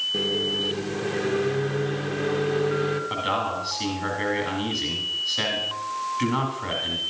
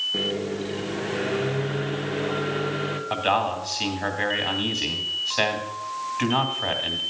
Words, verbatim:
Abdallah, seeing her very uneasy, said, "Do not fret and